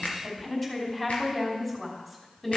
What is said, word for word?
and penetrated halfway down his glass. The